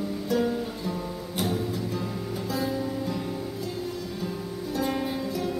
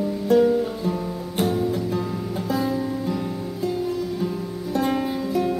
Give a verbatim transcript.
(no speech)